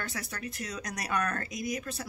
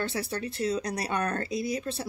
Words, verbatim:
size thirty-two, and they are eighty-eight percent